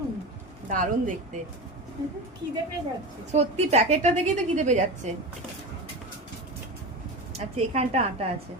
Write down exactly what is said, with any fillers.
দারুণ দেখতে, খিদে পেয়ে যাচ্ছে সত্যি, প্যাকেটটা দেখেই তো খিদে পেয়ে যাচ্ছে। আচ্ছা এখানটা আটা আছে,